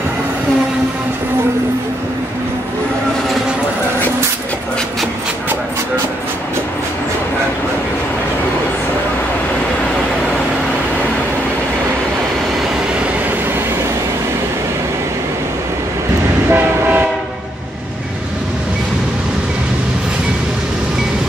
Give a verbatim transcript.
(no speech)